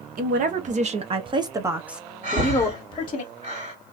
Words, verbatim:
In whatever position I place the box, the needle pertinacious